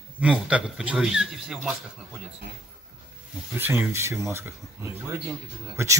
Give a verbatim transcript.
Ну, так вот по-человечески. Вы видите, все в масках находятся. Ну, пусть они все в масках находятся. Ну, и вы оденьте тогда. Почему?